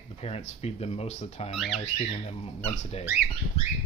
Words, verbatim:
The parents feed them most of the time, and I was feeding them once a day.